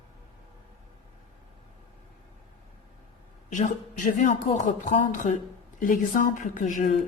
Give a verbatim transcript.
Je, je vais encore reprendre l'exemple que je,